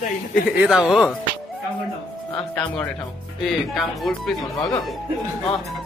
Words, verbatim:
यता हो काम गर्ने ठाउँ ए काम वर्क प्लेस भन्नुभएको